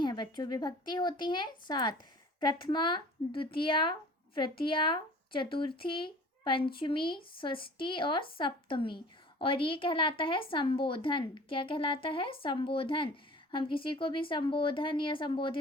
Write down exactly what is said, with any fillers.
हैं बच्चों, विभक्ति होती हैं सात। प्रथमा, द्वितीया, तृतीया, चतुर्थी, पंचमी, षष्ठी और सप्तमी। और ये कहलाता है संबोधन। क्या कहलाता है? संबोधन। हम किसी को भी संबोधन या संबोधित